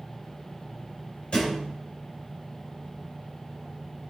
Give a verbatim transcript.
(no speech)